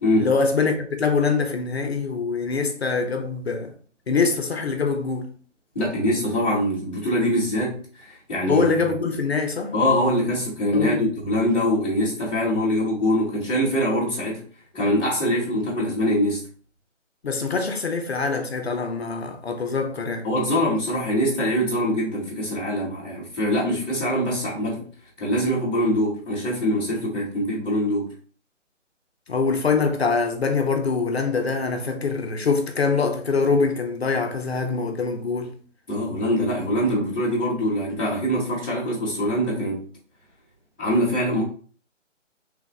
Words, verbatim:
اللي هو امم. اسبانيا كانت بتلعب هولندا في النهائي، وانيستا جاب، انيستا صح اللي جاب الجول. لا انيستا طبعا البطوله دي بالذات هو اللي يعني. جاب الجول في النهائي صح؟ اه هو اللي كسب، كان اه. النهائي ضد هولندا، وانيستا فعلا هو اللي جاب الجون وكان شايل الفرقه برضه ساعتها. كان من احسن لعيبه في المنتخب الاسباني انيستا. بس ما خدش احسن لعيب في العالم ساعتها على ما اتذكر يعني. هو اتظلم بصراحه، انيستا لعيب اتظلم جدا في كاس العالم يعني، في لا مش في كاس العالم بس عامه. كان لازم ياخد بالون دور، انا شايف ان مسيرته كانت تنتهي بالون دور. او الفاينل بتاع اسبانيا برضو هولندا ده، انا فاكر شفت كام لقطة كده، روبن كان ضيع كذا هجمة قدام الجول. اه هولندا، لا هولندا البطوله دي برضه، لا انت اكيد ما اتفرجتش عليها كويس، بس هولندا كانت عامله فعلا